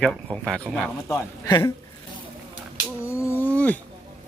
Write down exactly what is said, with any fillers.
ครับของฝากของฝากมาต้อน